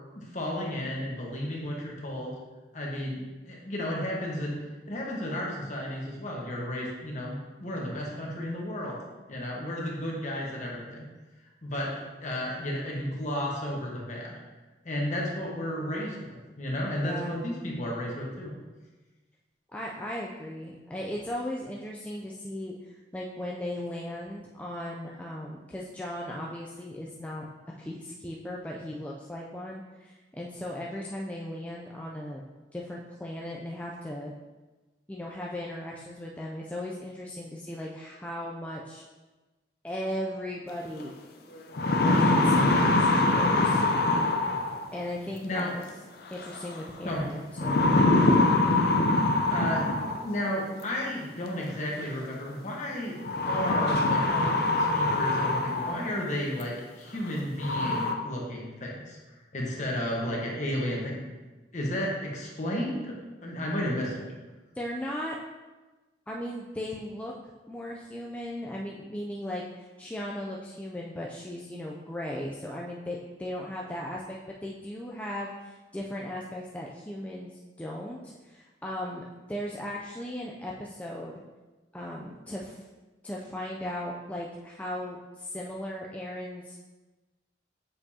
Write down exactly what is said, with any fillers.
falling in and believing what you're told. I mean, it- you know, it happens in it happens in our societies as well. You're raised, you know, we're in the best country in the world. You know, we're the good guys at everything. But uh, you know, and you gloss over the bad. And that's what we're raised with, you know, and that's Yeah. what these people are raised with too. I I agree. I, it's always interesting to see like when they land on um because John obviously is not a peacekeeper, but he looks like one. And so every time they land on a different planet and they have to, you know, have interactions with them, it's always interesting to see like how much everybody hates peacekeepers. And I think that Now, was interesting with go ahead. Aaron too. Uh, now, I don't exactly remember why are like peacekeepers and everything, why are they like human being looking things instead of like an alien thing? Is that explained? I, I might have missed it. They're not, I mean, they look more human. I mean, meaning like Shiana looks human, but she's, you know, gray. So I mean, they they don't have that aspect, but they do have different aspects that humans don't. Um, there's actually an episode um to f to find out like how similar Aaron's